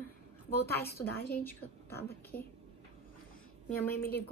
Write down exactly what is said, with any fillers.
voltar a estudar, gente, que eu tava aqui. Minha mãe me ligou.